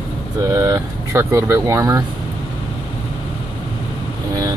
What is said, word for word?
the truck a little bit warmer. And